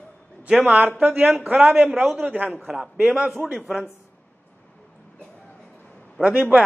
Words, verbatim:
જેમ આર્ત ધ્યાન ખરાબ એમ રૌદ્ર ધ્યાન ખરાબ. બેમાં શું ડિફરન્સ પ્રદીપભાઈ?